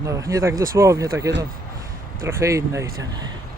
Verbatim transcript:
No nie tak dosłownie, takie no trochę inne i ten.